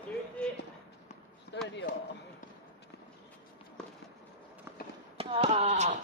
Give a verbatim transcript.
中一人いるよ。ああ。